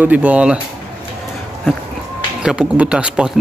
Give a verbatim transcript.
Show de bola. Daqui a pouco botar as portas